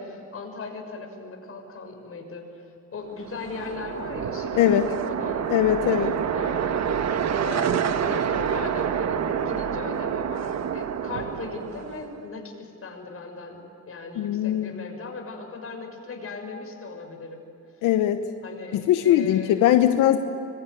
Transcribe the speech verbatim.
Antalya tarafında Kalkan mıydı? O güzel yerler var ya, Evet. Işıklı'ydı falan. Evet, evet. Oralara gitmiştim. Gidince ödemem e, kartla gittim ve nakit istendi benden. Yani yüksek bir Hmm, meblağ ve ben o kadar nakitle gelmemiş de olabilirim. evet. Hani Gitmiş miydin e, ki? Ben gitmez